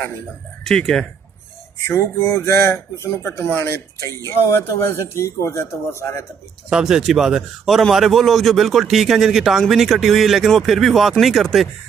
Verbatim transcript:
नहीं लगता। ठीक है, शौक हो जाए उसको कटवाने चाहिए, हो तो वैसे ठीक हो जाए तो वो सारे तभी सबसे अच्छी बात है। और हमारे वो लोग जो बिल्कुल ठीक हैं, जिनकी टांग भी नहीं कटी हुई है लेकिन वो फिर भी वॉक नहीं करते,